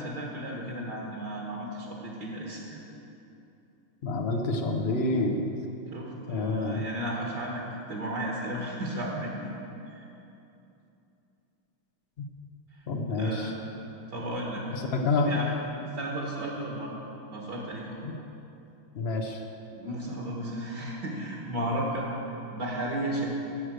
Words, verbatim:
قال لك بالله قبل كده ان عن- ما ما عملتش ابديت ليها لسه. ما عملتش ابديت. شفت آه، آه. يعني انا هحوش عنك تبقى معايا اسئله مش عنك دي. طب ماشي. آه طب اقول لك. اسالك خد يا انا. عم استنى، خد السؤال ده بالمره، هو سؤال تاريخي اهو. ماشي. موسى خلاص. معركه بحريه شهيره